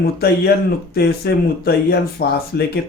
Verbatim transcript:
मुतय्यन नुक्ते से मुतय्यन फासले के